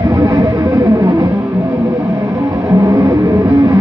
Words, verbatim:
(no speech)